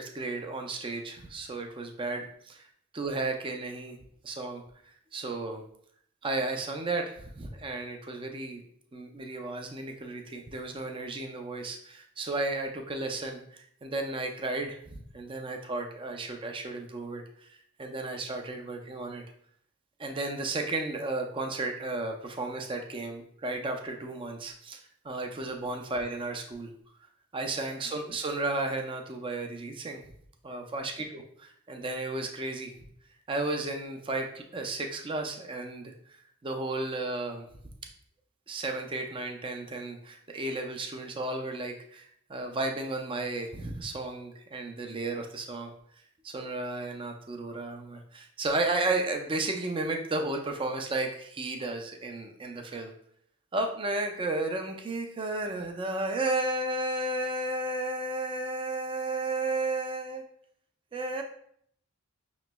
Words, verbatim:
grade on stage, so it was bad. Tu Hai Ke Nahi song. So I, I sung that, and it was very, मेरी आवाज़ नहीं निकल रही थी. There was no energy in the voice. So I, I took a lesson, and then I cried, and then I thought I should I should improve it, and then I started working on it. And then the second uh, concert uh, performance that came right after two months, uh, it was a bonfire in our school. I sang Sun, Sun Raha Hai Na Tu by Arijit Singh, uh, Fashki two, and then it was crazy. I was in five, cl- uh, sixth class, and the whole uh, seventh, eighth, ninth, tenth, and the A level students all were like uh, vibing on my song and the layer of the song. Sun raha hai na tu ro raha मैं. So I, I, I I basically mimicked the whole performance like he does in, in the film. अपने करम की करदा